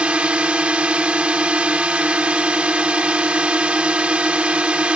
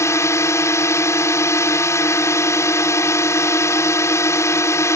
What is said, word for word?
(no speech)